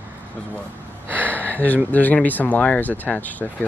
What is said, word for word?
There's what? There's, there's gonna be some wires attached, I feel.